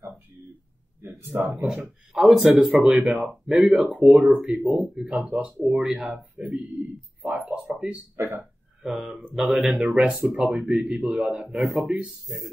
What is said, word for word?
after you yeah, start yeah, question. I would say there's probably about maybe about a quarter of people who come to us already have maybe five plus properties. Okay. Um, another, and then the rest would probably be people who either have no properties, maybe